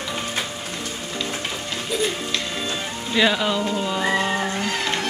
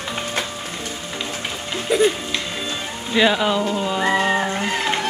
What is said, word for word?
Ya Allah.